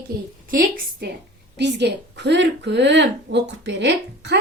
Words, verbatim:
Teksti bizga ko'rkim o'qib berib